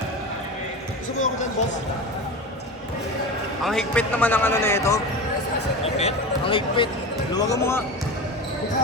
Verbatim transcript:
Gusto mo ako dyan, boss? Ang higpit naman ang ano na ito. Higpit? Ang higpit. Luwagan mo nga.